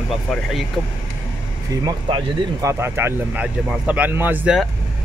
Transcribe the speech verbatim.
الباب فار يحييكم في مقطع جديد مقاطعة تعلم مع الجمال. طبعا المازدا